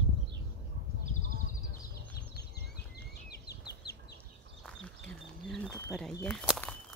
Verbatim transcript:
Caminando para allá.